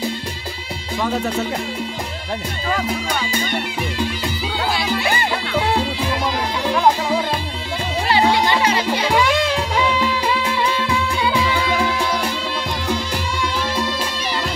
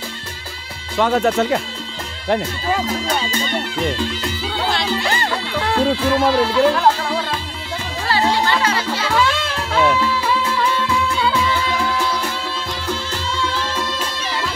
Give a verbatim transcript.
स्वागत जाचल क्या काय नाही सुरू सुरू मात्र